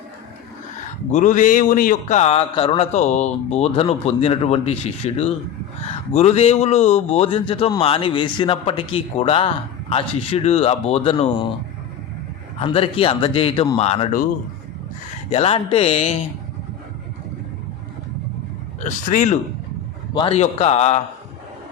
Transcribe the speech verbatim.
గురుదేవుని యొక్క కరుణతో బోధను పొందినటువంటి శిష్యుడు గురుదేవులు బోధించటం మానివేసినప్పటికీ కూడా ఆ శిష్యుడు ఆ బోధను అందరికీ అందజేయటం మానడు. ఎలా అంటే స్త్రీలు వారి యొక్క